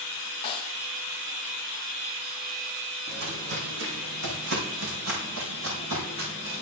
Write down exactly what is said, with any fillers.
(no speech)